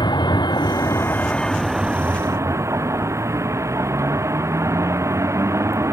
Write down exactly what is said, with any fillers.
(no speech)